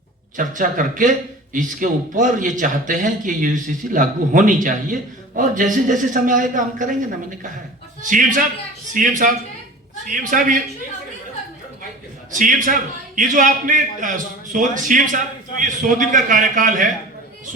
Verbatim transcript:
चर्चा करके इसके ऊपर ये चाहते हैं कि यूसीसी लागू होनी चाहिए और जैसे जैसे समय आएगा हम करेंगे ना, मैंने कहा है। सीएम साहब सीएम साहब सीएम साहब ये सीएम साहब ये जो आपने सौ सीएम साहब तो ये सौ दिन का कार्यकाल है,